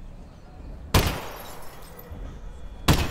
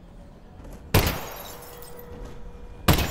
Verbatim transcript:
(no speech)